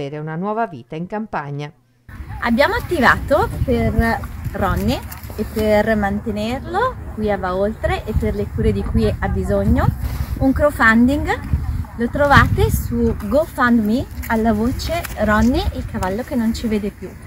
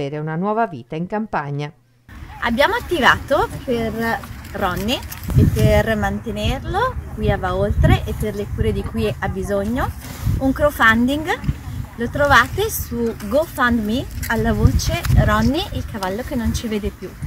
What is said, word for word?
avere una nuova vita in campagna. Abbiamo attivato per Ronny e per mantenerlo qui a Va Oltre e per le cure di cui ha bisogno un crowdfunding. Lo trovate su GoFundMe alla voce Ronny, il cavallo che non ci vede più.